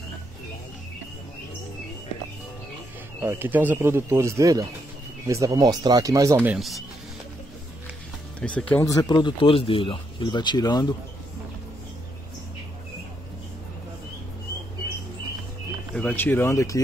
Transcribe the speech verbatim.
Aqui tem os reprodutores dele, ó. Vamos ver se dá pra mostrar aqui mais ou menos. Esse aqui é um dos reprodutores dele, ó. Ele vai tirando. Ele vai tirando aqui